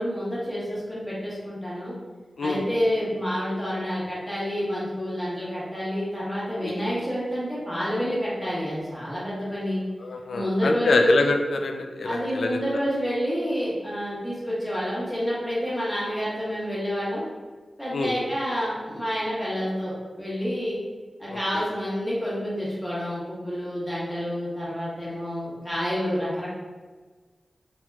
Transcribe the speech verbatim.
ముందర చేసేసుకొని పెట్టేసుకుంటాను. హ్మ్. అయితే మామిడి తోరణాలు కట్టాలి, బంతి పువ్వుల దండలు కట్టాలి. తర్వాత వినాయక చవితి అంటే పాలవెల్లి కట్టాలి. అది చాలా పెద్ద పని. ఆహా! ముందు అంటే రోజు అదెలా కడతారండి అది? ఎలా అది ఎలా ముందు చెప్తారా? రోజు వెళ్ళి ఆహ్, తీసుకొచ్చేవాళ్ళం. చిన్నప్పుడైతే మా నాన్నగారితో మేము వెళ్ళేవాళ్ళం. హ్మ్. పెద్దయ్యాక మా ఆయన పిల్లలతో వెళ్ళి ఆహ్, ఓకే. కావాల్సినవన్నీ కొనుక్కొని తెచ్చుకోవడం. పువ్వులు, దండలు తర్వాతేమో కాయలు రకరక